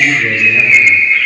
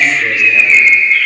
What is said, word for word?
Biasanya